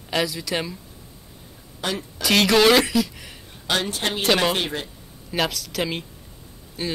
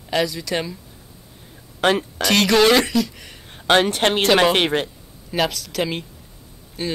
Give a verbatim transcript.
As with Tim. Un uh, Tigor. Untem is my favorite. Napster Timmy.